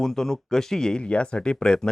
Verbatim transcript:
गुंतवणूक कशी येईल यासाठी प्रयत्न